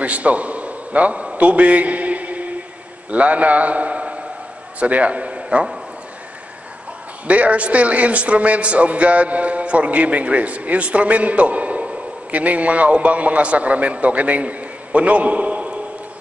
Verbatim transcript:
Kristo, no? Tubig, lana, sa diha, no? They are still instruments of God for giving grace. Instrumento kining mga ubang mga sakramento, kining unom